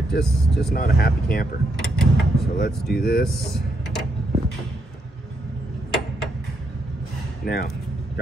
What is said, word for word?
Just, just not a happy camper. So let's do this. Now,